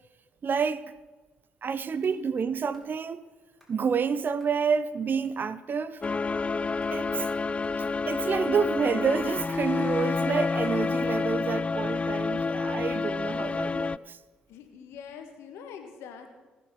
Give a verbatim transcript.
Like, I should be doing something, going somewhere, being active. It's it's like the weather just controls my energy levels at all times. I don't know how that works. Yes, you know, exact.